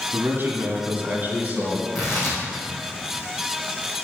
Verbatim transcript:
The Richard Math is actually solved.